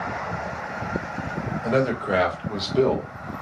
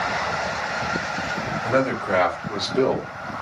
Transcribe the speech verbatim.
Another craft was built